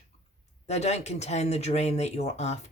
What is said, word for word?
They don't contain the dream that you're after.